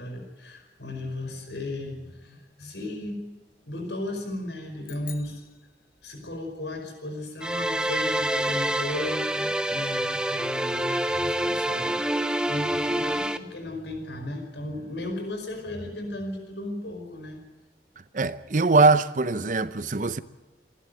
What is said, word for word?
onde você se botou assim, né, digamos, se colocou à disposição, fez o que aguentou, porque não tentar, né? Então, meio que você foi ali tentando de tudo um pouco, né? É, eu acho, por exemplo, se você